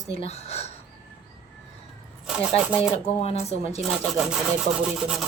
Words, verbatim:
nila. Kaya kahit mahirap gumawa ng suman, sinatsagaan ko dahil paborito naman